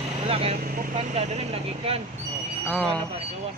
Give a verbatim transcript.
Wala kayo, kukan ka, dali nagikan. Oo.